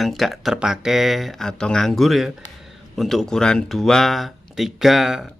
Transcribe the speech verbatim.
nggak terpakai atau nganggur ya, untuk ukuran dua, tiga